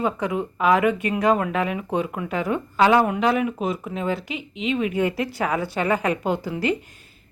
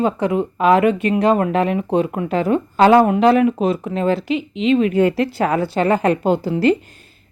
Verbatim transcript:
ఒక్కరు ఆరోగ్యంగా ఉండాలని కోరుకుంటారు. అలా ఉండాలని కోరుకునే వారికి ఈ వీడియో అయితే చాలా చాలా హెల్ప్ అవుతుంది.